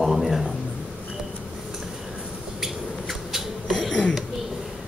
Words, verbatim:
Amen.